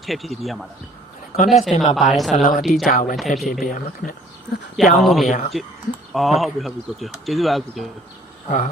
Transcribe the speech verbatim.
ထည့်ဖြည့်ပေးရမှာလား context ထဲမှာပါတဲ့စာလုံးအတိအကျပဲထည့်ဖြည့်ပေးရမှာခင်ဗျပြောင်းလို့မရအောင်ဟုတ်ပြီဟုတ်ပြီကိုကျေကျေးဇူးပါကိုကျေဟာ